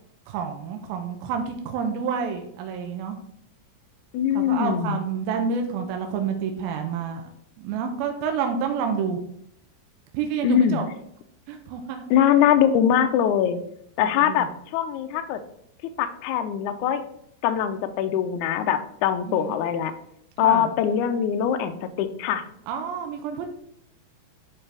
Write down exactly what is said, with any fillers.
ของของความคิดคนด้วยอะไรเนาะอืเขาก็เอาความมด้านมืดของแต่ละคนมาตีแผ่มาเนาะก็ก็ลองต้องลองดูพี่ก็ยังดูไม่จบอืมเพราะว่าน่าน่าดูมากเลยแต่ถ้าแบบช่วงนี้ถ้าเกิดพี่ตักแพลนแล้วก็กำลังจะไปดูนะแบบจองตั๋วเอาไว้แล้วก็ค่ะเป็นเรื่อง Lilo and Stitch ค่ะอ๋อมีคนพูด